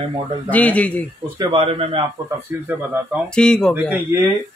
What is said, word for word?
Model जी जी जी उसके बारे में मैं आपको तफसील से बताता हूँ। ठीक हो गया। देखिए ये